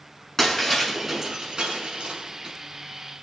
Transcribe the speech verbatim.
(no speech)